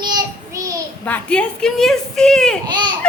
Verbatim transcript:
বাটি আইসক্রিম নিয়ে এসেছি।